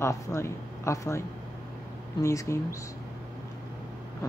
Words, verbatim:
offline, offline in these games.